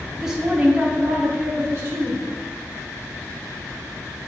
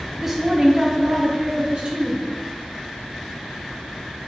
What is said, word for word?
This morning Doctor Ladd appeared with his tube.